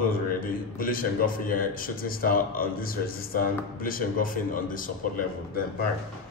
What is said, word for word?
Already bullish engulfing here, shooting star on this resistance, bullish engulfing on the support level, then buy.